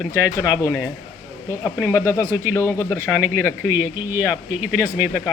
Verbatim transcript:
पंचायत चुनाव होने हैं, तो अपनी मतदाता सूची लोगों को दर्शाने के लिए रखी हुई है कि ये आपके इतने समय तक